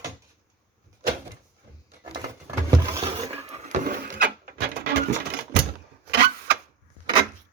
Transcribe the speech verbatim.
(no speech)